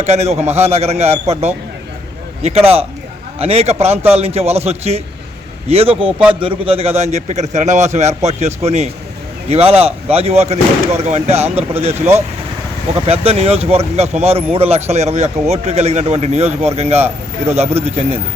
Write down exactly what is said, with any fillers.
అనేది ఒక మహానగరంగా ఏర్పడడం, ఇక్కడ అనేక ప్రాంతాల నుంచి వలస వచ్చి ఏదో ఒక ఉపాధి దొరుకుతుంది కదా అని చెప్పి ఇక్కడ స్థిరనివాసం ఏర్పాటు చేసుకొని ఇవాళ గాజువాక నియోజకవర్గం అంటే ఆంధ్రప్రదేశ్లో ఒక పెద్ద నియోజకవర్గంగా సుమారు మూడు లక్షల ఇరవై ఒక్క ఓట్లు కలిగినటువంటి నియోజకవర్గంగా ఈరోజు అభివృద్ధి చెందింది.